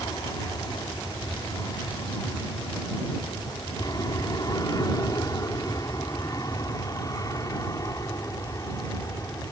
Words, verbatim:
(no speech)